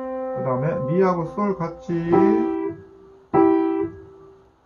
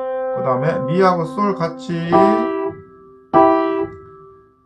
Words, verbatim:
그 다음에 미하고 솔 같이